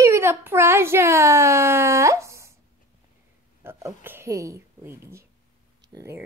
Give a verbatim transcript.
Give me the precious. Okay, lady. There.